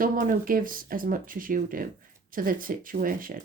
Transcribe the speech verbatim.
someone who gives as much as you do to the situation.